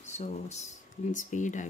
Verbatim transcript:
So in speed I